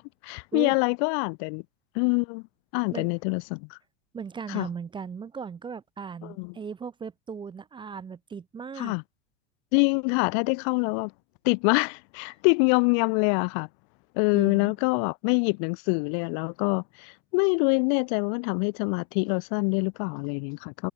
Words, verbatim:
อืม มีอะไรก็อ่านแต่ เออ อ่านแเตหมื่อน ในโทรศัพท์ เหมือนกันค่ะ ค่ะเหมือนกันเมื่อก่อนก็แบบอ่านเออ ไอ้พวกเว็บตูนน่ะอ่านแบบติดมาค่ะ ก จริงค่ะ ถ้าได้เข้าแล้วแบบติด มาก ติดงอมแงมเลยอะค่ะ เออ จริง แล้วก็แบบไม่หยิบหนังสือเลยอะ แล้วก็ไม่รู้ ไม่แน่ใจว่ามันทำให้สมาธิเราสั้นด้วยหรือเปล่า อะไรอย่างเงี้ยค่ะ ก็